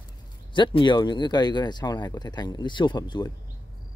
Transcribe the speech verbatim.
rất nhiều những cái cây có thể sau này có thể thành những cái siêu phẩm ruồi.